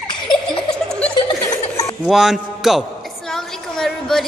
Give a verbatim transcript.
One, go. Assalamu alaikum everybody.